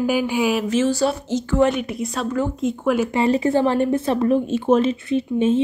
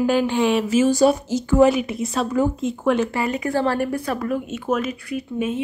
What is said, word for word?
है, views of equality, सब लोग इक्वल है। पहले के ज़माने में सब लोग इक्वली ट्रीट नहीं